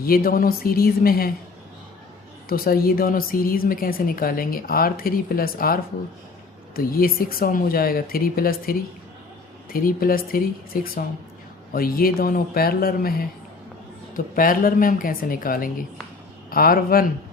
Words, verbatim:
ये दोनों सीरीज़ में हैं, तो सर ये दोनों सीरीज़ में कैसे निकालेंगे? Are three plus are four, तो ये सिक्स ओम हो जाएगा, three plus three, three plus three six ohm. और ये दोनों पैरेलल में हैं, तो पैरेलल में हम कैसे निकालेंगे? Are one